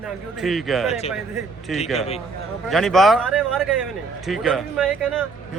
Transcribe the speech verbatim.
ਠੀਕ ਹੈ ਠੀਕ ਹੈ, ਯਾਨੀ ਬਾਹਰ ਸਾਰੇ ਬਾਹਰ ਗਏ ਹੋਏ ਨੇ। ਠੀਕ ਹੈ, ਮੈਂ ਇਹ ਕਹਿਣਾ